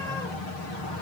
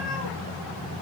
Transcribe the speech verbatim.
(no speech)